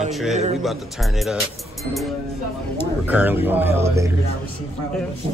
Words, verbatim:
Tread. We about to turn it up. We're currently on the elevator.